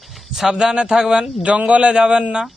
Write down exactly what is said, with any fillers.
সাবধানে থাকবেন, জঙ্গলে যাবেন না।